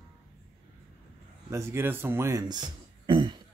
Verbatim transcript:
Let's get us some wins.